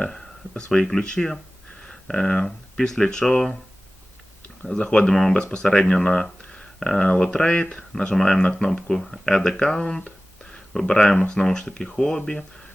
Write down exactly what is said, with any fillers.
свої ключі, після чого заходимо безпосередньо на Lotrade, нажимаємо на кнопку Add Account, вибираємо знову ж таки хобі.